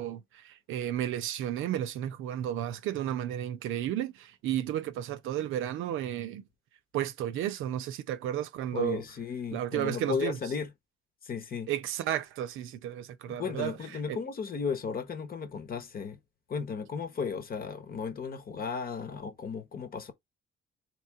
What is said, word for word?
eh, me lesioné, me lesioné jugando básquet de una manera increíble y tuve que pasar todo el verano eh, puesto yeso. No sé si te acuerdas Oye, cuando la sí, última cuando vez no que nos podía vimos. salir. Sí, sí. Exacto, sí, sí te debes acordar, Cuéntame, ¿verdad? cuéntame, Eh, ¿cómo sucedió eso? ¿Verdad que nunca me contaste? Cuéntame, ¿cómo fue? O sea, ¿un momento de una jugada o cómo, cómo pasó?